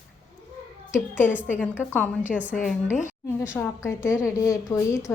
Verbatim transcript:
Tip తెలిస్తే కనుక comment చేసేయండి. ఇంకా షాప్కి అయితే రెడీ అయిపోయి